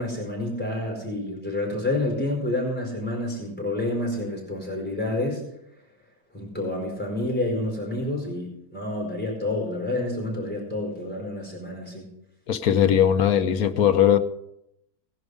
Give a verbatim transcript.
una semanita, si retroceder en el tiempo y dar una semana sin problemas, sin responsabilidades, junto a mi familia y unos amigos, y no, daría todo, la verdad en este momento daría todo por darme una semana así. Es que sería una delicia poder